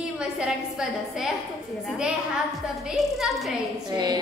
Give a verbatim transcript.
Mas será que isso vai dar certo? Será? Se der errado, tá bem na frente. É.